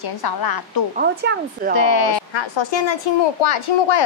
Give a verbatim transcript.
减少辣度。哦，这样子哦。对，好，首先呢，青木瓜，青木瓜有